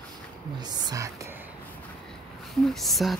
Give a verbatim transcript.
My sad. My sad